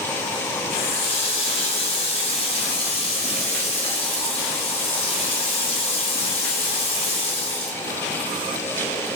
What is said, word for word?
(no speech)